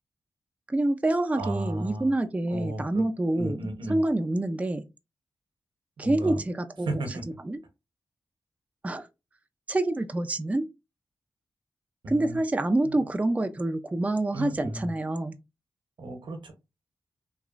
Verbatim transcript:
그냥 페어하게 아. 이분하게 어 그 나눠도 음음음. 상관이 없는데 괜히 뭔가 제가 더 가져가는? 책임을 더 지는? 근데 음. 사실 아무도 그런 거에 별로 고마워하지 음음. 않잖아요. 어 그렇죠.